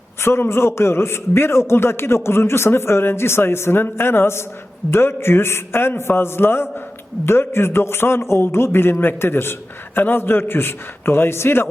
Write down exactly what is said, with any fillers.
Sorumuzu okuyoruz. Bir okuldaki dokuzuncu sınıf öğrenci sayısının en az dört yüz, en fazla dört yüz doksan olduğu bilinmektedir. En az dört yüz. Dolayısıyla